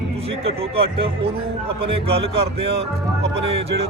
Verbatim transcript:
ਤੁਸੀਂ ਘੱਟੋ ਘੱਟ ਉਹਨੂੰ ਆਪਣੇ ਗੱਲ ਕਰਦੇ ਆ ਆਪਣੇ ਜਿਹੜੇ